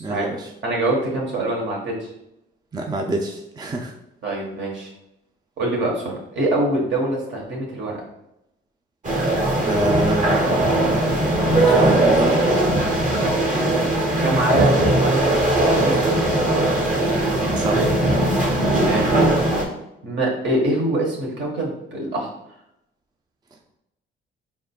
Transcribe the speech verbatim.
عايش. انا جاوبت كام سؤال ولا ما عدتش؟ لا ما عدتش. طيب ماشي. قول لي بقى بسرعة، ايه اول دولة استخدمت الورق؟ آه، كم عدد صح. ما ايه إيه هو اسم الكوكب الاحمر؟